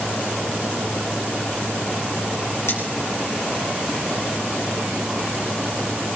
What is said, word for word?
(no speech)